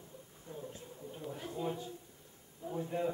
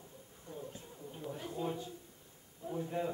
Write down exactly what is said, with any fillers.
Chodź, chodź, chodź, chodź,